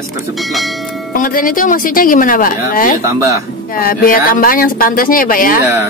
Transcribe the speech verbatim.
tersebut lah. Pengertian itu maksudnya gimana Pak? Ya, biaya tambah. Ya, biaya ya kan? Tambahan yang sepantasnya ya Pak ya? Iya,